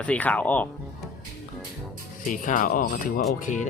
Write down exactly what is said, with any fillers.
สีขาวออกสีขาวออกก็ถือว่าโอเค